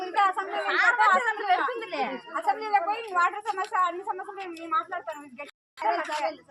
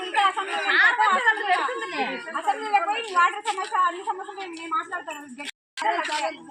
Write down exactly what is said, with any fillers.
అసెంబ్లీలో పోయి వాటర్ సమస్య అన్ని సమస్యలు మేము మాట్లాడతాను.